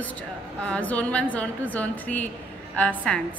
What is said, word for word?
uh, zone one, zone two, zone three uh, sands.